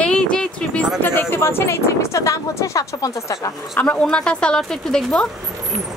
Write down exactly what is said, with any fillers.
এই যে থ্রি পিসটা দেখতে পাচ্ছেন, এই থ্রি পিসটার দাম হচ্ছে সাতশো পঞ্চাশ টাকা। আমরা ওন্নাটা সালোয়ারটা একটু দেখবো।